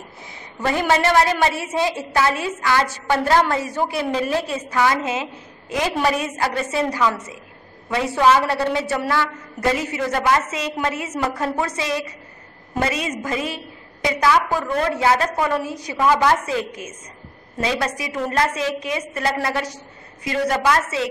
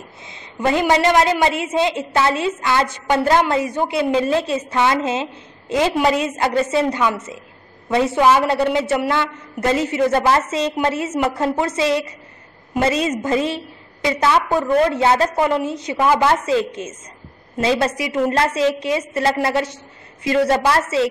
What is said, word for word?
वहीं मरने वाले मरीज हैं इकतालीस। आज पंद्रह मरीजों के मिलने के स्थान हैं, एक मरीज अग्रसेन धाम से। वहीं सुहागनगर में जमुना गली फिरोजाबाद से एक मरीज, मक्खनपुर से एक मरीज, भरी प्रतापपुर रोड यादव कॉलोनी शिकोहाबाद से एक केस, नई बस्ती टूंडला से एक केस, तिलक नगर फिरोजाबाद से एक